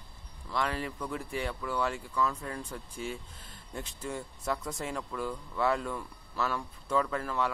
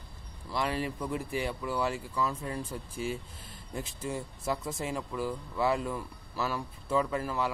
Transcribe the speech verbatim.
వాళ్ళని పొగిడితే అప్పుడు వాళ్ళకి కాన్ఫిడెన్స్ వచ్చి నెక్స్ట్ సక్సెస్ అయినప్పుడు వాళ్ళు మనం తోడ్పడిన వాళ్ళ